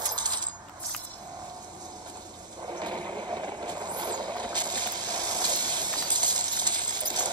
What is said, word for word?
(no speech)